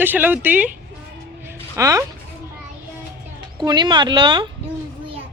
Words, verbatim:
कशाला होती? आ कोणी मारलं?